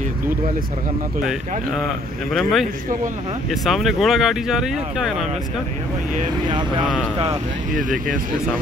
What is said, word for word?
ये दूध वाले सरगना तो इब्राहिम भाई इसको बोलना। हाँ ये सामने घोड़ा गाड़ी जा रही है, क्या नाम है इसका? ये भी यहाँ पे हाँ, ये देखें इसके सामने